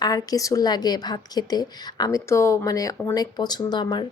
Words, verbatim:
আর কিছু লাগে ভাত খেতে। আমি তো মানে অনেক পছন্দ আমার।